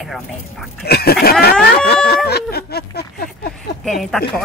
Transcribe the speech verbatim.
Ero mee pakje. Tiene tacón.